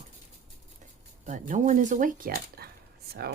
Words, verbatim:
but no one is awake yet. So